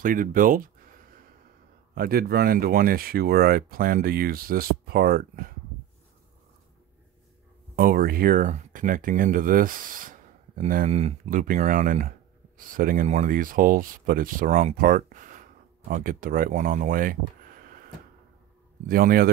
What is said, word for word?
completed build. I did run into one issue where I planned to use this part over here connecting into this and then looping around and setting in one of these holes, but it's the wrong part. I'll get the right one on the way. The only other